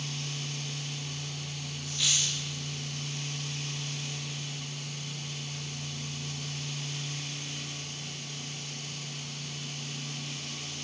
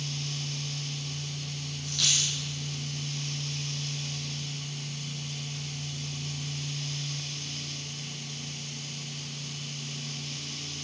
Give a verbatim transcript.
(no speech)